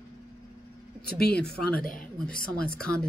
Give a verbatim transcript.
to be in front of that when someone's condemnation.